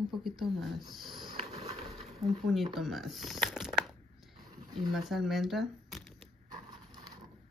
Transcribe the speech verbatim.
Un poquito más. Un puñito más. Y más almendra.